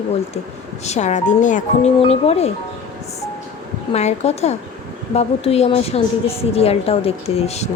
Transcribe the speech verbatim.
বলতে সারাদিনে এখনই মনে পড়ে মায়ের কথা। বাবু তুই আমার শান্তিতে সিরিয়ালটাও দেখতে দিস না।